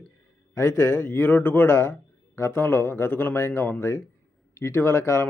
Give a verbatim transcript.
అయితే ఈ రోడ్డు కూడా గతంలో గతుకులమయంగా ఉంది. ఇటీవల కాలం